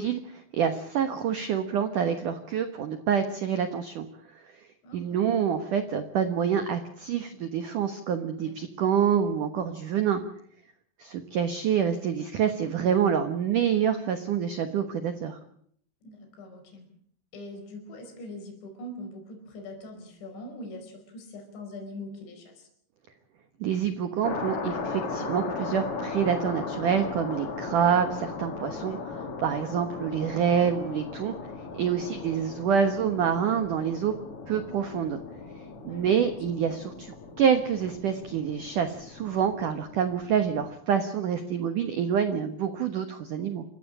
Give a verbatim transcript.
et à s'accrocher aux plantes avec leur queue pour ne pas attirer l'attention. Ils n'ont en fait pas de moyens actifs de défense comme des piquants ou encore du venin. Se cacher et rester discret, c'est vraiment leur meilleure façon d'échapper aux prédateurs. D'accord, ok. Et du coup, est-ce que les hippocampes ont beaucoup de prédateurs différents ou il y a surtout certains animaux qui les chassent? Les hippocampes ont effectivement plusieurs prédateurs naturels comme les crabes, certains poissons, par exemple les raies ou les thons, et aussi des oiseaux marins dans les eaux peu profondes. Mais il y a surtout quelques espèces qui les chassent souvent car leur camouflage et leur façon de rester mobile éloignent beaucoup d'autres animaux.